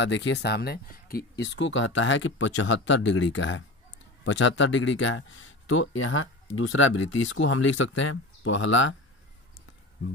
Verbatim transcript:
देखिए सामने कि इसको कहता है कि पचहत्तर डिग्री का है, पचहत्तर डिग्री का है। तो यहाँ दूसरा वृत्त, इसको हम लिख सकते हैं पहला